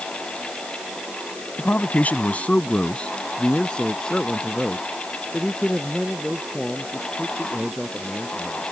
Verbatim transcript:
The provocation was so gross, the insult so unprovoked, that he could have none of those qualms which take the edge off a man's life.